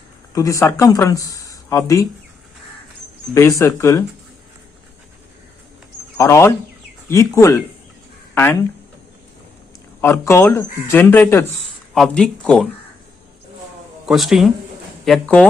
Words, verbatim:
to the circumference of the base circle are all equal and are called generators of the cone. Question: a cone